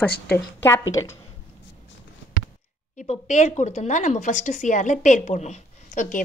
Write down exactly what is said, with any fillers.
First capital. இப்போ பேர் கொடுத்துருந்தா நம்ம ஃபஸ்ட்டு சிஆரில் பேர் போடணும். ஓகே,